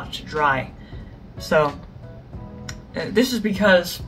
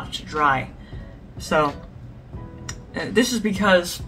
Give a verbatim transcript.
to dry. So uh, this is because